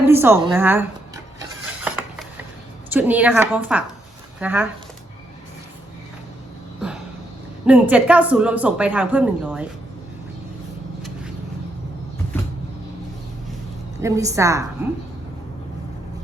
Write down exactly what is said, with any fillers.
อันที่สองนะคะชุดนี้นะคะพร้อมฝากนะคะหนึ่งเจ็ดเก้าศูนย์รวมส่งไปทางเพิ่มหนึ่งร้อยเล่มที่สาม